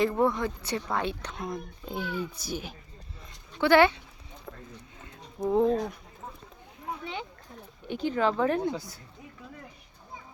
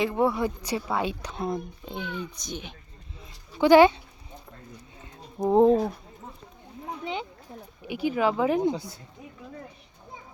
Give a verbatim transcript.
দেখবো হচ্ছে পাইথন। এই যে কোথায়? ও এ কি রাবারের না?